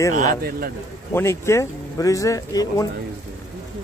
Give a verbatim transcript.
beriladi. o'n ikki bir yuz o'n